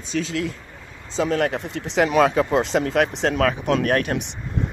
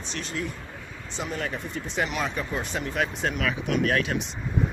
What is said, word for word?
It's usually something like a fifty percent markup or seventy-five percent markup on the items.